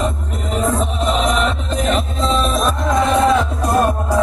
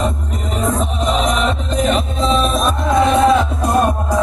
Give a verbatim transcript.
(no speech)